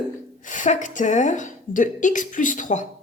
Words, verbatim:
facteur de x plus trois.